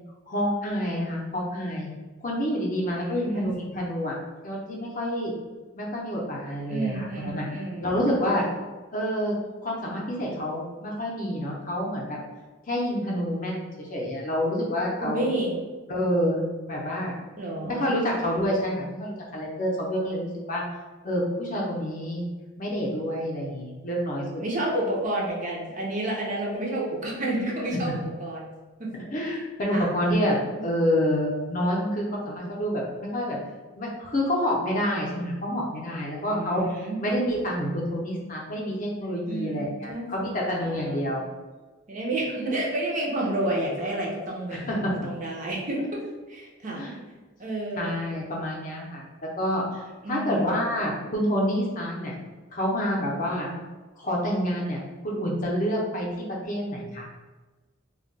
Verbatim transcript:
เพราะอายค่ะเพราะอายคนที่อยู่ดีๆมาแล้วก็ยิงธนูยิงธนูอ่ะเป็นคนที่ไม่ค่อยไม่ค่อยมีบทบาทอะไรเลอืมยอะค่ะอืมคนนั้นอ่ะอืมเรารู้สึกว่าเออความสามารถพิเศษเขาไม่ค่อยมีเนาะเขาเหมือนแบบแค่ยิงธนูแม่นเฉยๆอะเรารู้สึกว่าเขาอุ้ยเออแบบว่าเหรอไม่ค่อยรู้จักเขาด้วยใช่ค่ะไม่ค่อยรู้จักคาแรคเตอร์เขาด้วยก็เลยรู้สึกว่าเออผู้ชายคนนี้ไม่เดทด้วยอะไรอย่างงี้เลือกน้อยสุด ไม่ชอบอุปกรณ์เหมือนกันอันนี้ละอันนั้นเราก็ไม่ชอบอุปกรณ์อันนี้ก็ไม่ชอบอุปกรณ์ เป็นอุปกรณ์ค่ะที่แบบเออน้อยคือความสามารถเขาดูแบบไม่ค่อยแบบไม่คือเขาเหาะไม่ได้ใช่ไหมคะเขาเหาะไม่ได้แล้วก็อืเขาไม่ได้มมีตังค์เหมือนคุณโทนี่สตาร์กไม่ได้มีเทคโนโลยีอืมอะไรอย่างเงี้ยก็เขามีแต่ธนูอ่าอย่างเดียว ไม่ได้มีไม่ได้มีความรวยอยากได้อะไรก็ต้องมีก็ต้องได้ค่ะเออใช่ประมาณเนี้ยค่ะแล้วก็อืถ้าเกิดว่ามคุณโทนี่สตาร์กเนี่ยเขามาแบบว่าขอแต่งงานเนี่ยคุณอุ่นจะเลือกไปที่ประเทศไหนคะ